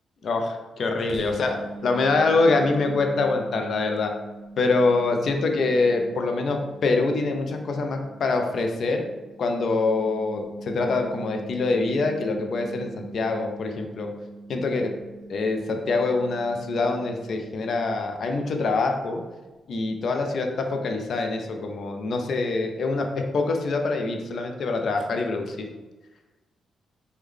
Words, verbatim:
Oh, qué horrible. O sea, la humedad es algo que a mí me cuesta aguantar, la verdad. Pero siento que por lo menos Perú tiene muchas cosas más para ofrecer cuando se trata como de estilo de vida que lo que puede ser en Santiago, por ejemplo. Siento que eh, Santiago es una ciudad donde se genera, hay mucho trabajo y toda la ciudad está focalizada en eso, como no sé, es una, es poca ciudad para vivir, solamente para trabajar y producir.